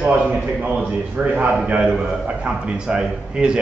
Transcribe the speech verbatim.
Specialising in technology, it's very hard to go to a, a company and say, here's